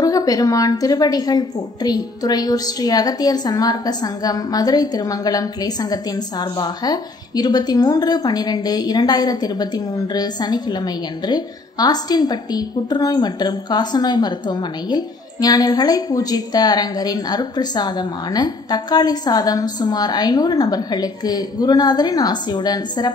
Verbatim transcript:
முருகப்பெருமான் திருவடிகள் போற்றி. துறையூர் ஸ்ரீ அகத்தியர் சன்மார்க்க சங்கம் மதுரை திருமங்கலம் கிளை சங்கத்தின் சார்பாக இருபத்தி மூன்று பனிரெண்டு இரண்டாயிரத்தி இருபத்தி மூன்று சனிக்கிழமை அன்று ஆஸ்டின்பட்டி புற்றுநோய் மற்றும் காசநோய் மருத்துவமனையில் ஞானியர்களை பூஜித்த அரங்கரின் அருட்பிரசாதமான தக்காளி சாதம் சுமார் ஐநூறு நபர்களுக்கு குருநாதரின் ஆசையுடன் சிறப்பு